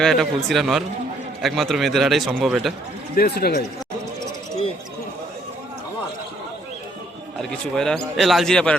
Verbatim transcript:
এটা ফুলসিরা নর, একমাত্র মেয়েদের হাটেই সম্ভব এটা। দেড়শো টাকায়। আর কিছু পায়রা, এই লাল জিরা পায়রা